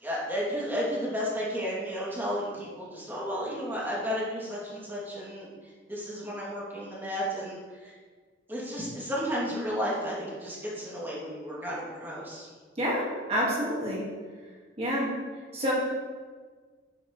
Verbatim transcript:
Yeah, I do I do the best I can, you know, telling people just, "Oh, well, you know what, I've gotta do such and such, and this is when I'm working and that," and it's just sometimes real life, I think, just gets in the way when you work out of your house. Yeah, absolutely. Yeah. So